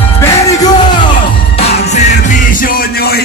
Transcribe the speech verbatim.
Very good. Al servicio nyo